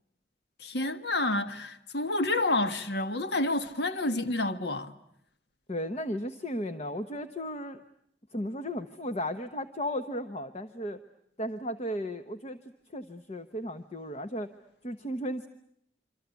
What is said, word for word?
天呐，怎么会有这种老师？我都感觉我从来没有见遇到过。对，那你是幸运的。我觉得就是怎么说就很复杂，就是他教的确实好，但是但是他对我觉得这确实是非常丢人，而且就是青春期。